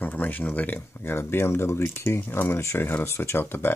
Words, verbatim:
information in the video. I got a B M W key, and I'm going to show you how to switch out the battery.